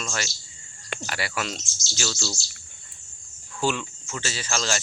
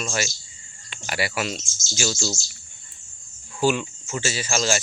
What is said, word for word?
হয়। আর এখন যেহেতু ফুল ফুটেছে শাল গাছ,